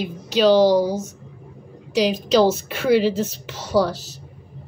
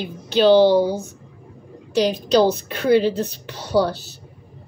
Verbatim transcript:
Dave Goelz. Dave Goelz created this plush.